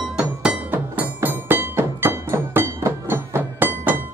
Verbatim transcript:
(no speech)